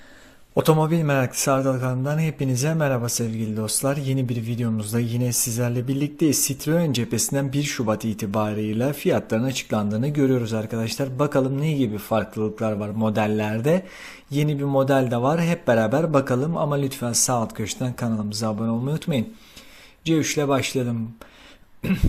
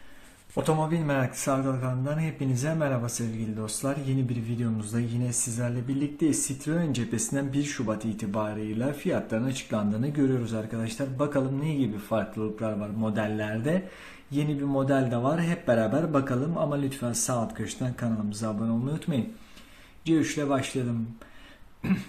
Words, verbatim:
Otomobil meraklısı Ardal kanalından hepinize merhaba sevgili dostlar. Yeni bir videomuzda yine sizlerle birlikte Citroen cephesinden bir Şubat itibariyle fiyatların açıklandığını görüyoruz arkadaşlar. Bakalım ne gibi farklılıklar var modellerde. Yeni bir model de var. Hep beraber bakalım ama lütfen sağ alt köşeden kanalımıza abone olmayı unutmayın. C üç ile başlayalım.